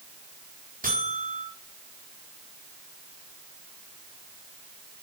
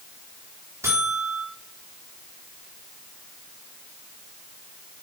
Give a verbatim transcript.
(no speech)